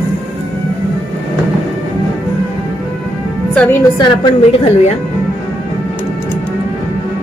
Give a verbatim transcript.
चवीनुसार आपण मीठ घालूया.